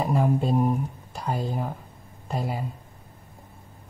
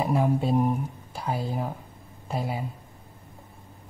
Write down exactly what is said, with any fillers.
แนะนำเป็นไทยเนาะไทยแลนด์